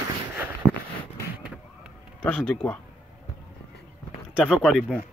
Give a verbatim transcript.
Tu as chanté quoi? Tu as fait quoi de bon?